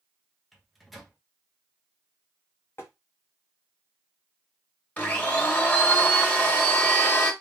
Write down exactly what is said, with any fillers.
(no speech)